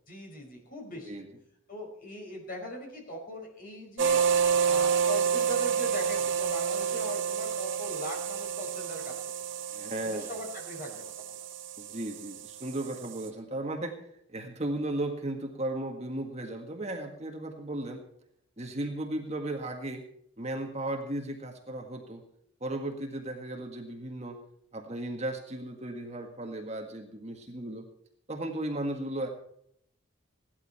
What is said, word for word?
জি, জি, জি, খুব জি, বেশি। জি। তো এ এ দেখা যাবে কি তখন এই যে আ কল সেন্টারের যে দেখেন একটা বাংলাদেশে তোমার কত লাখ মানুষ কল সেন্টারে কাজ করতেছে। হ্যাঁ। এদের সবার চাকরি থাকবে না তখন আর। জি, জি, জি। সুন্দর কথা বলেছেন। তার মানে এতগুলো লোক কিন্তু কর্মবিমুখ হয়ে যাবে। তবে হ্যাঁ, আপনি একটা কথা বললেন যে শিল্প বিপ্লবের আগে ম্যান পাওয়ার দিয়ে যে কাজ করা হতো, পরবর্তীতে দেখা গেল যে বিভিন্ন আপনার ইন্ডাস্ট্রি গুলো তৈরি হওয়ার ফলে বা যে মেশিন গুলো তখন তো ওই মানুষগুলো